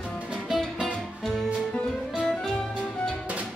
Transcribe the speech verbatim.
(no speech)